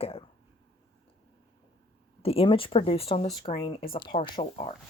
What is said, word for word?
go. The image produced on the screen is a partial arc.